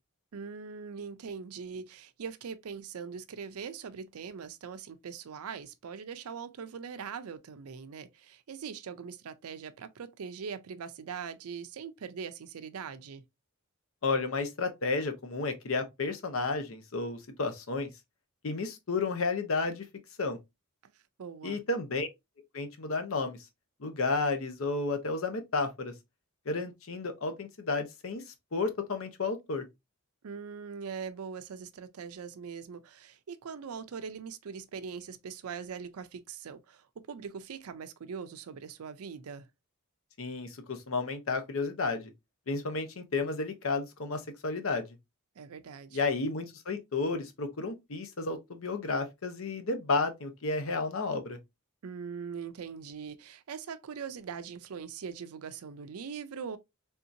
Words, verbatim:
Hum, entendi. E eu fiquei pensando, escrever sobre temas tão assim pessoais pode deixar o autor vulnerável também, né? Existe alguma estratégia para proteger a privacidade sem perder a sinceridade? Olha, uma estratégia comum é criar personagens ou situações que misturam realidade e ficção. E Boa. também é frequente mudar nomes, lugares ou até usar metáforas, garantindo autenticidade sem expor totalmente o autor. Hum, é boa essas estratégias mesmo. E quando o autor ele mistura experiências pessoais ali com a ficção, o público fica mais curioso sobre a sua vida? Sim, isso costuma aumentar a curiosidade, principalmente em temas delicados como a sexualidade. É verdade. E aí, muitos leitores procuram pistas autobiográficas e debatem o que é real na obra. Hum, entendi. Essa curiosidade influencia a divulgação do livro?